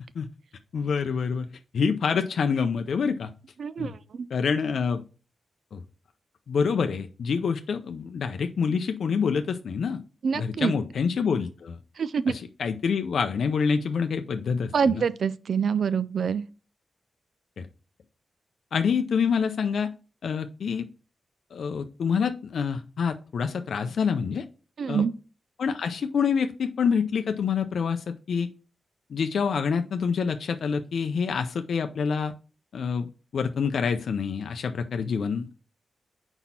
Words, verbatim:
बरं, बरं, बरं. ही फारच छान गंमत आहे बरं का. हं. कारण अ, हो, बरोबर आहे. जी गोष्ट डायरेक्ट मुलीशी कोणी बोलतच नाही ना. घरच्या नक्कीच. मोठ्यांशी बोलतं. अशी काहीतरी वागण्या बोलण्याची पण काही पद्धत असते ना. पद्धत असते ना, बरोबर. आणि तुम्ही मला सांगा अ, की अ, तुम्हाला अ, हा थोडासा त्रास झाला म्हणजे अ, हं. पण अशी कोणी व्यक्ती पण भेटली का तुम्हाला प्रवासात, की जिच्या वागण्यातनं तुमच्या लक्षात आलं, की हे असं काही आपल्याला अ, वर्तन करायचं नाही, अशा प्रकारे जीवन